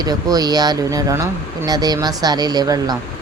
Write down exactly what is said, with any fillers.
ഇതൊക്കെ ഈ ആലുവിന് ഇടണം. പിന്നെ അതേ മസാലയിലെ വെള്ളം